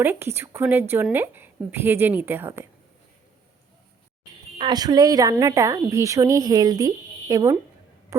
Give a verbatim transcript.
করে কিছুক্ষণের জন্যে ভেজে নিতে হবে। আসলে এই রান্নাটা ভীষণই হেলদি এবং